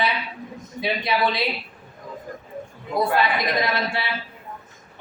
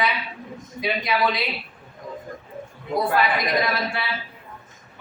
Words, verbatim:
फिर हम क्या बोले, ओ फैक्टर कितना बनता है